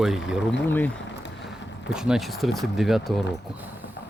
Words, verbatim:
Румуни, починаючи з тридцять дев'ятого року.